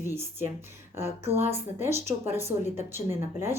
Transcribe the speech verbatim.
двісті. Класно те, що парасолі та пчини на пляжі